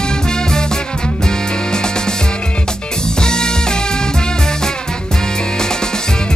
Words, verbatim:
(no speech)